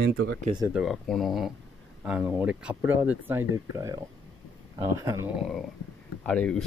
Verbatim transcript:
とか消せとか、この、あの、俺カプラーで繋いでるからよ。あの、あれ、後